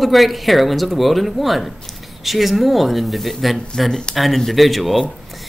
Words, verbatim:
the great heroines of the world in one. She is more than, indivi than, than an individual.